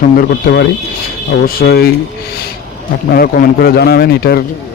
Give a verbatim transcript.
সুন্দর করতে পারি। অবশ্যই আপনারা কমেন্ট করে জানাবেন এটার